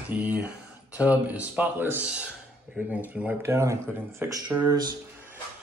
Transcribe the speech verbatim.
The tub is spotless. Everything's been wiped down, including the fixtures.